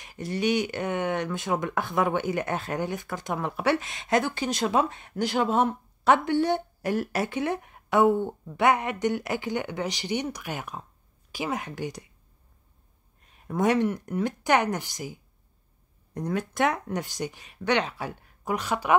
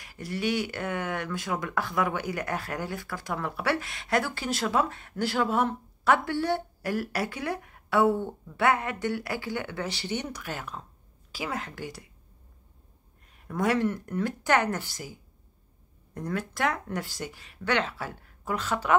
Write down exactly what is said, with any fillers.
اللي آه المشروب الاخضر والى اخره اللي ذكرتهم من قبل، هذوك كي نشربهم نشربهم قبل الاكل او بعد الاكل بعشرين دقيقه كيما حبيتي. المهم نمتع نفسي نمتع نفسي بالعقل. كل خطره